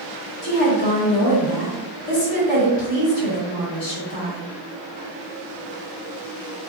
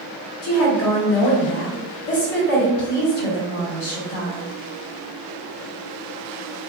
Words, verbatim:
She had gone knowing that the smith had pleased her that Marius should die.